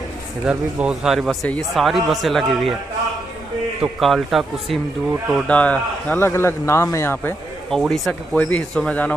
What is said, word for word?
इधर भी बहुत सारी बसें, ये सारी बसें लगी हुई है। तो काल्टा, कुसिमडू, टोडा, अलग अलग नाम है यहाँ पे। और उड़ीसा के कोई भी हिस्सों में जाना